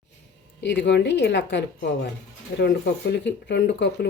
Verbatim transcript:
ఇదిగోండి ఇలా కలుపుకోవాలి. రెండు కప్పులకి రెండు కప్పులు